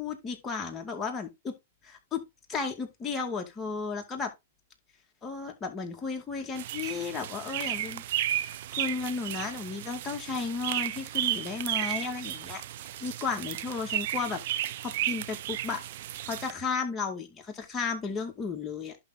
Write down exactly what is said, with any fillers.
พูดดีกว่าไหมแบบว่าเหมือนอึบอึบใจอึบเดียวอ่ะเธอแล้วก็แบบเออแบบเหมือนคุยคุยกันพี่แบบว่าเอออย่าลืมคืนเงินหนูนะหนูมีต้องต้องใช้เงินพี่คืนหนูได้ไหมอะไรอย่างเงี้ยดีกว่าไหมเธอฉันกลัวแบบพอพิมพ์ไปปุ๊บอะเขาจะข้ามเราอย่างเงี้ยเขาจะข้ามไปเรื่องอื่นเลยอะ